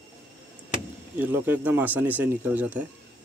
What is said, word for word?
ये लोग एकदम आसानी से निकल जाता है।